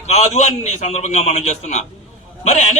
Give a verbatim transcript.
కాదు అని ఈ సందర్భంగా మనం చేస్తున్నా. మరి